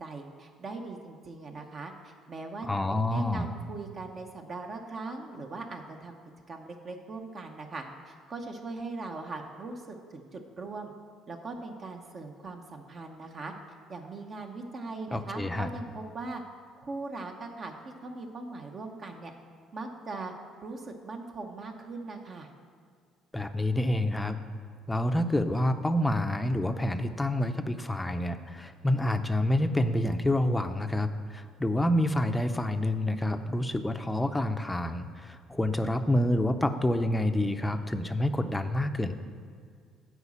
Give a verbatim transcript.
ใจได้ดีจริงๆอะนะคะแม้ว่าอ๋อจะเป็นแค่การคุยกันในสัปดาห์ละครั้งหรือว่าอาจจะทำกิจกรรมเล็กๆร่วมกันน่ะค่ะก็จะช่วยให้เราอะค่ะรู้สึกถึงจุดร่วมแล้วก็เป็นการเสริมความสัมพันธ์นะคะอย่างมีงานวิจัยโอเคนะคะเขายังครับพบว่าคู่รักอะค่ะที่เขามีเป้าหมายร่วมกันเนี่ยมักจะรู้สึกมั่นคงมากขึ้นน่ะค่ะ แบบนี้นี่เองครับแล้วถ้าเกิดว่าเป้าหมายหรือว่าแผนที่ตั้งไว้กับอีกฝ่ายเนี่ยมันอาจจะไม่ได้เป็นไปอย่างที่เราหวังนะครับหรือว่ามีฝ่ายใดฝ่ายหนึ่งนะครับรู้สึกว่าท้อกลางทางควรจะรับมือหรือว่าปรับตัวยังไงดีครับถึงจะไม่กดดันมากเกิน